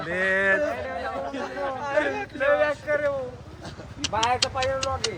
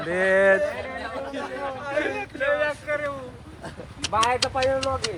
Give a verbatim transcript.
ले बाहेरचं पाहिजे